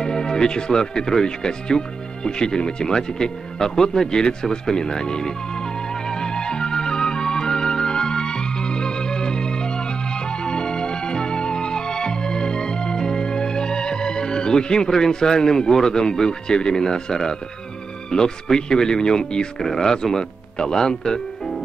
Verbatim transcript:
Вячеслав Петрович Костюк, учитель математики, охотно делится воспоминаниями. Глухим провинциальным городом был в те времена Саратов, но вспыхивали в нем искры разума, таланта